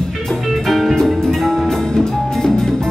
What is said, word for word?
(no speech)